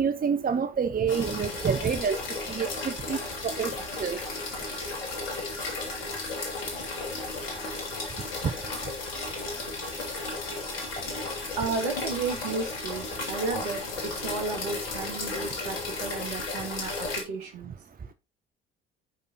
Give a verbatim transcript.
using some of the A I image generators to create quickly spoken pictures. Uh, that's a great use case. I love it. It's all about finding those practical and uh, fun applications.